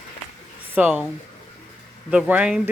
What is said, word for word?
So the rain